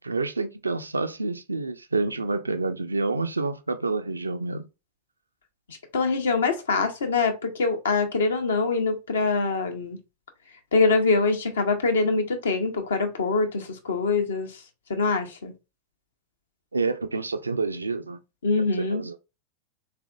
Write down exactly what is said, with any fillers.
Primeiro a gente tem que pensar se, se, se a gente vai pegar de avião ou se vão ficar pela região mesmo. Acho que pela região mais fácil, né? Porque, o- ah, querendo ou não, indo pra. Pegando avião, a gente acaba perdendo muito tempo com o aeroporto, essas coisas. Você não acha? É, porque a gente só tem dois dias, né? Aí tem Uhum. razão.